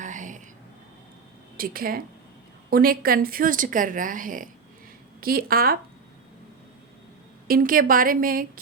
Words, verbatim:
है, ठीक है। उन्हें कंफ्यूज्ड कर रहा है कि आप इनके बारे में